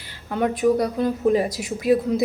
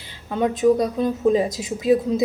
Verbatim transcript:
আমার চোখ এখনও ফুলে আছে। সুপ্রিয়া ঘুম থেকে